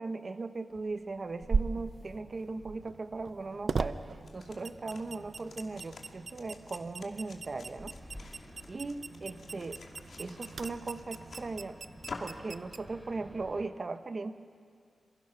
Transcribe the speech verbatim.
Es lo que tú dices, a veces uno tiene que ir un poquito preparado porque uno no sabe. Nosotros estábamos en una oportunidad, yo, yo estuve con un mes en Italia, ¿no? Y este, eso fue una cosa extraña porque nosotros, por ejemplo, hoy estaba caliente